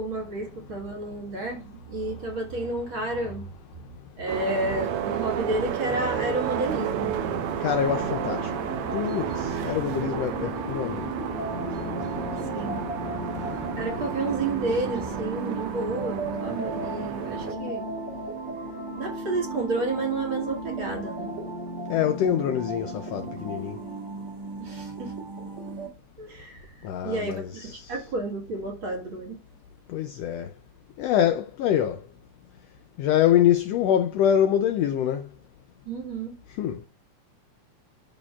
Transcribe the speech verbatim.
Uma vez que eu tava num lugar e tava tendo um cara, é, o hobby dele que era aeromodelismo. Cara, eu acho fantástico. Putz, aeromodelismo é bom. Era que eu vi umzinho dele, assim, de boa, sabe? E acho que dá pra fazer isso com drone, mas não é a mesma pegada, né? É, eu tenho um dronezinho safado, pequenininho. ah, e aí, mas... vai praticar quando pilotar drone? Pois é. É, aí ó. Já é o início de um hobby pro aeromodelismo, né? Uhum. Hum.